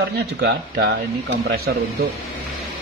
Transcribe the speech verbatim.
Kompresornya juga ada, ini kompresor untuk